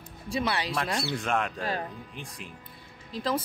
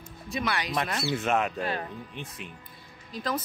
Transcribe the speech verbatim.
demais, maximizada, né? É. Enfim. Então